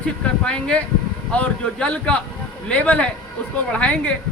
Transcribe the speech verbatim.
कर पाएंगे और जो जल का लेवल है उसको बढ़ाएंगे।